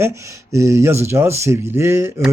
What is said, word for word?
yazacağız sevgili öğrenciler.